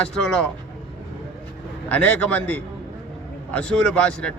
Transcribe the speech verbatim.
రాష్ట్రంలో అనేక మంది అసూలు బాసినట్టు